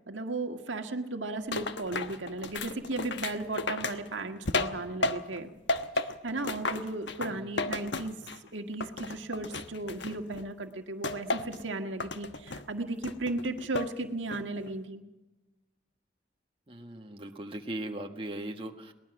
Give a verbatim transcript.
मतलब वो फैशन दोबारा से लोग फॉलो भी करने लगे, जैसे कि अभी बेल बॉटम वाले पैंट्स बहुत आने लगे थे, है ना। और जो पुरानी नाइन्टीज़ एटीज़ की जो शर्ट्स जो हीरो पहना करते थे वो वैसे फिर से आने लगी थी। अभी देखिए प्रिंटेड शर्ट्स कितनी आने लगी थी। हुँ, बिल्कुल देखिए ये बात भी है, ये जो